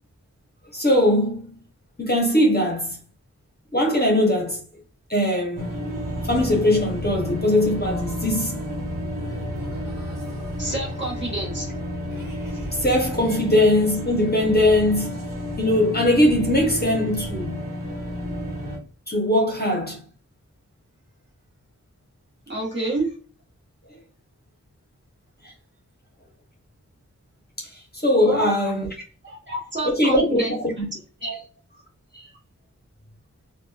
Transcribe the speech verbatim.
So you can see that one thing I know that um, family separation does, the positive part is this Self confidence. self confidence, independence, you know, and again, it makes them to to work hard. Okay. So, um, Self okay, you want to confidence. talk about